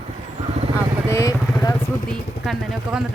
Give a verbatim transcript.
അപ്പോൾ ദേ ഇവിടെ ശ്രുതി കണ്ണനൊക്കെ വന്നിട്ടുണ്ട്.